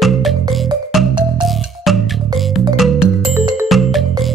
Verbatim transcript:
(no speech)